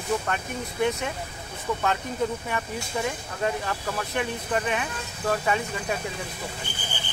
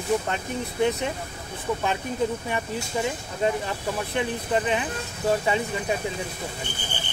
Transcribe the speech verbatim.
जो parking space है उसको पार्किंग के रूप में आप यूज़ करें। अगर आप कमर्शियल यूज़ कर रहे हैं तो अड़तालीस घंटे के अंदर इसको खाली करें।